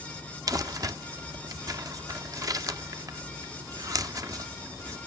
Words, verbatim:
(no speech)